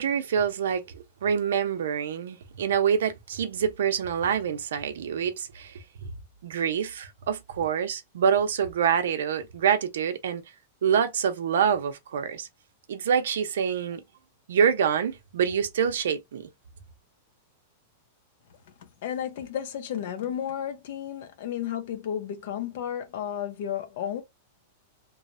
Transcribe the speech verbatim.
Victory feels like remembering in a way that keeps the person alive inside you. It's grief, of course, but also gratitude, gratitude and lots of love, of course. It's like she's saying, "You're gone, but you still shape me." And I think that's such an evermore theme. I mean, how people become part of your own